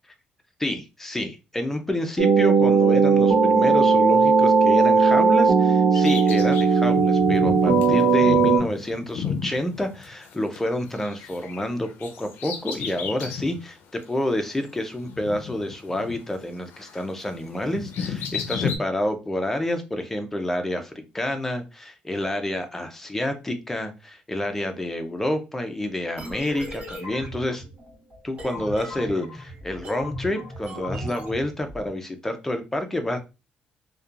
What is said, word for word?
Sí, sí. En un principio, cuando eran los primeros zoológicos que eran jaulas, sí, eran en jaulas, pero a partir de mil novecientos ochenta lo fueron transformando poco a poco y ahora sí te puedo decir que es un pedazo de su hábitat en el que están los animales. Está separado por áreas, por ejemplo, el área africana, el área asiática, el área de Europa y de América también. Entonces, tú cuando das el, el round trip, cuando das la vuelta para visitar todo el parque, va